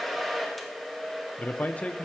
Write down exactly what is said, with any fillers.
De repente